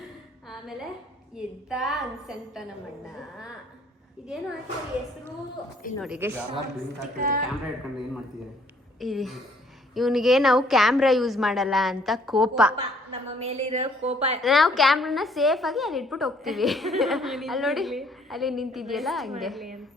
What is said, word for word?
ಆಮೇಲೆ ಎಂತ ಅನ್ಸಂತ ನಮ್ಮಣ್ಣ ಇದೇನು ಹಾಕಿದ್ರೆ ಹೆಸರು ಇಲ್ಲಿ ನೋಡಿ ಇವನಿಗೆ ನಾವು ಕ್ಯಾಮ್ರಾ ಯೂಸ್ ಮಾಡಲ್ಲ ಅಂತ ಕೋಪ ನಮ್ಮ ಮೇಲಿರೋ ಕೋಪ ನಾವು ಕ್ಯಾಮ್ರಾನ ಸೇಫ್ ಆಗಿ ಅಲ್ಲಿ ಇಟ್ಬಿಟ್ಟು ಹೋಗ್ತೀವಿ ಅಲ್ಲಿ ನೋಡಿ ಅಲ್ಲಿ ನಿಂತಿದೆಯಲ್ಲ ಹಂಗೆ